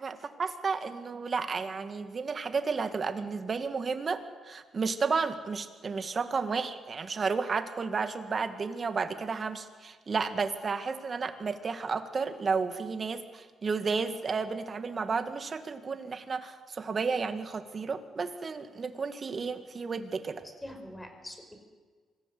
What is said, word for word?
فحاسة إنه لأ، يعني دي من الحاجات اللي هتبقى بالنسبة لي مهمة. مش طبعًا مش مش رقم واحد، يعني مش هاروح أدخل بقى أشوف بقى الدنيا وبعد كده هامشي، لأ، بس هاحس إن أنا مرتاحة أكتر لو في ناس لُذاذ آآ بنتعامل مع بعض، مش شرط نكون إن إحنا صحوبية يعني خطيرة، بس ن نكون في إيه، في وِدّ كده. بُصّي، هو سؤ